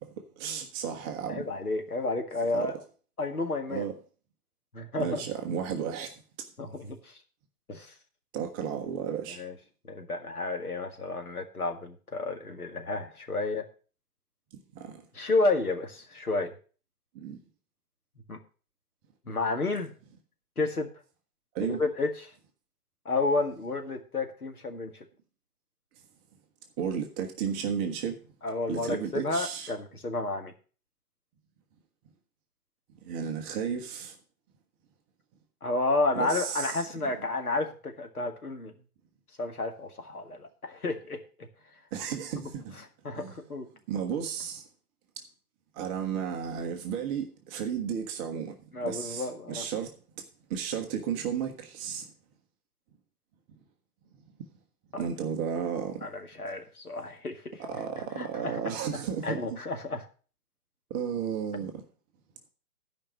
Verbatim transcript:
صح يا عم. عيب عليك عيب عليك يا. خلاص. I know my man. اه ماشي يا عم، واحد واحد. توكل على الله يا باشا. ماشي، نبدأ نحاول ايه مثلا نطلع بالطريق بالها شوية آه. شوية بس شوية. م. م- مع مين كسب ايوه تريبل اتش أول وورلد تاج تيم شامبيونشيب؟ وورلد تاج تيم شامبيونشيب أول مرة لتريبل كسبها اتش. كان كسبها مع مين؟ يعني انا خايف هو اه أنا عارف، أنا بس حاسس إنك أنا عارف أنت أنت هتقول مين، بس أنا مش عارف هو صح ولا لأ. ما بص، انا ما في بالي فريق دي اكس عموما، ما بس بالظبط مش اه شرط مش شرط يكون شون مايكلز. ما انت ده أنا مش عارف صراحة. آه. آه.